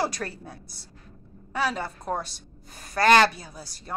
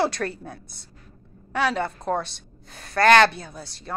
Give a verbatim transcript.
treatments. And, of course, fabulous yarn.